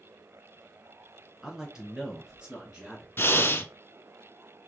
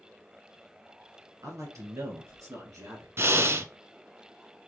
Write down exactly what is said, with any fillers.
I'd like to know if it's not jabbing.